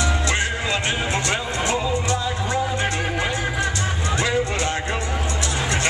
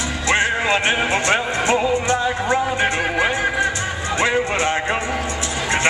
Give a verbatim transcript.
Well, I never felt more like running away. Where would I go?